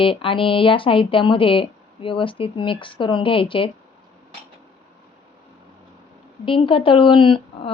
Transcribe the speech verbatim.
आणि या साहित्यामध्ये व्यवस्थित मिक्स करून घ्यायचे. डिंक तळून